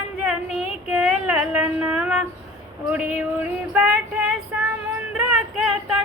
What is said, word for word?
अंजनी के ललनवा उड़ी उड़ी बैठे समुद्र के तट।